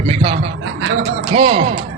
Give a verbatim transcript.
ไหมครับโม่